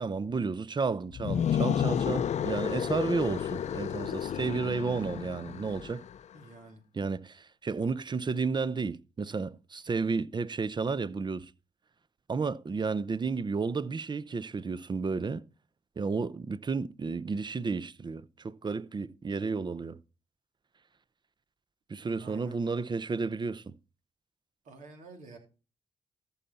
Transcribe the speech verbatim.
Tamam, blues'u çaldın çaldın çal çal çal. Yani S R V olsun. Enteresan. Stevie Ray Vaughan ol yani. Ne olacak? Yani. Yani şey, onu küçümsediğimden değil. Mesela Stevie hep şey çalar ya, blues. Ama yani dediğin gibi yolda bir şeyi keşfediyorsun böyle. Ya o bütün e, gidişi değiştiriyor. Çok garip bir yere yol alıyor. Bir süre sonra Aynen. bunları keşfedebiliyorsun. Aynen öyle ya.